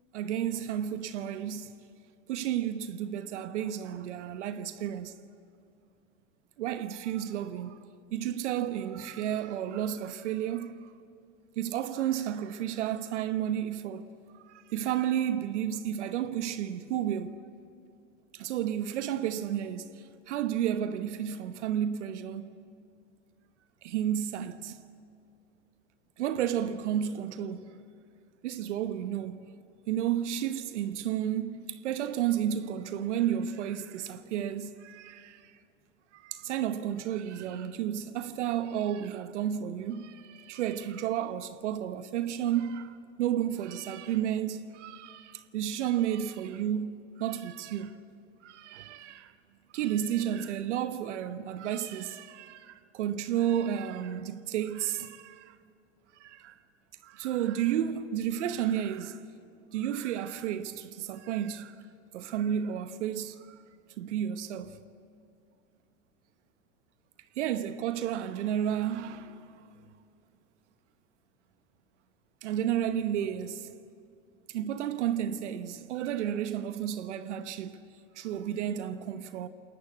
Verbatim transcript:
against harmful choice, pushing you to do better based on their life experience. Why it feels loving, it rooted in fear or loss of failure. It's often sacrificial time, money, effort. The family believes if I don't push you, who will? So the reflection question here is how do you ever benefit from family pressure hindsight? When pressure becomes control, this is what we know. You know, shifts in tone, pressure turns into control when your voice disappears. Sign of control is um, guilt. After all we have done for you, threat, withdrawal, or support of affection, no room for disagreement, decision made for you, not with you. Key distinctions: uh, love um, advises, control um, dictates. So, do you? The reflection here is: do you feel afraid to disappoint your family or afraid to be yourself? Here is a cultural and general and generally layers. Important content here is older generation often survive hardship through obedience and comfort.